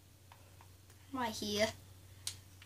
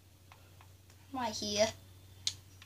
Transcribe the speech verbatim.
Right here.